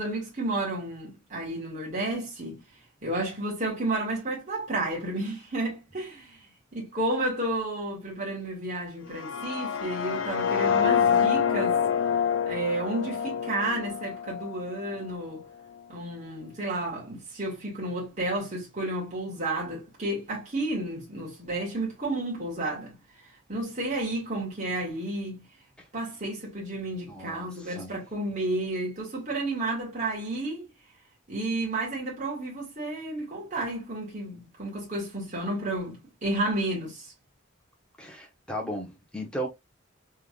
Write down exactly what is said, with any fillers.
amigos que moram aí no Nordeste, eu acho que você é o que mora mais perto da praia pra mim. E como eu tô preparando minha viagem para Recife, eu tava querendo umas dicas, é, onde ficar nessa época do ano, um, sei lá, se eu fico num hotel, se eu escolho uma pousada, porque aqui no, no Sudeste é muito comum pousada. Não sei aí como que é aí, passei, você podia me indicar uns lugares Nossa. para comer, estou super animada para ir e mais ainda para ouvir você me contar aí como que, como que as coisas funcionam para eu errar menos. Tá bom. Então,